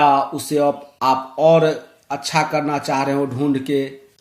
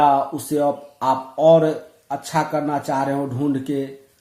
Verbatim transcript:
उससे आप, आप और अच्छा करना चाह रहे हो ढूंढ के